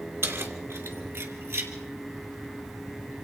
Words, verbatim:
(no speech)